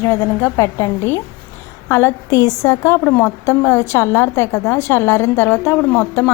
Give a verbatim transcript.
విధంగా పెట్టండి. అలా తీసాక అప్పుడు మొత్తం చల్లారుతాయి కదా, చల్లారిన తర్వాత అప్పుడు మొత్తం